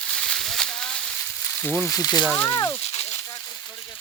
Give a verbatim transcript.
ऊन किती लागेल